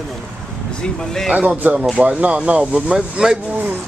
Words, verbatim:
Is he my leg? I ain't gonna tell nobody. No, no, but maybe, maybe